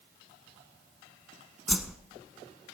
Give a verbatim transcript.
(no speech)